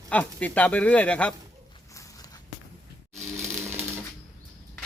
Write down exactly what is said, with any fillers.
อ่ะติดตามไปเรื่อยนะครับ